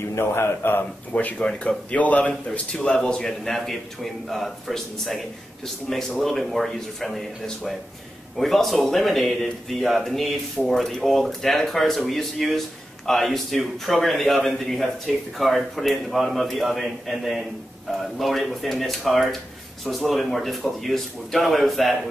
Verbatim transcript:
You know how um, what you're going to cook. With the old oven, there was two levels. You had to navigate between uh, the first and the second. Just makes it a little bit more user-friendly in this way. And we've also eliminated the uh, the need for the old data cards that we used to use. Uh, used to program the oven, then you have to take the card, put it in the bottom of the oven, and then uh, load it within this card. So it's a little bit more difficult to use. We've done away with that.